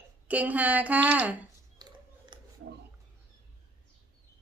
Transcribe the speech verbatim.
เก่งหาค่ะ